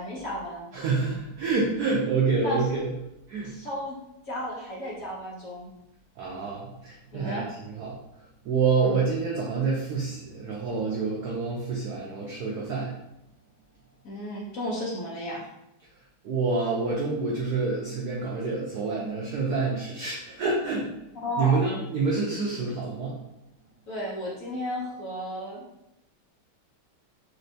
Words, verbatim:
没下班，OK 但是 OK。稍加了，还在加班中。啊，那还你呢？挺好。我我今天早上在复习，然后就刚刚复习完，然后吃了个饭。嗯，中午吃什么了呀？我我中午就是随便搞点昨晚的剩饭吃吃。你们哦，呢？你们是吃食堂吗？对，我今天和